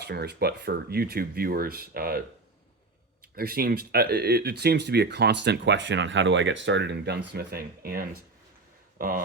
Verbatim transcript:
customers, but for YouTube viewers, uh, there seems uh, it, it seems to be a constant question on how do I get started in gunsmithing, and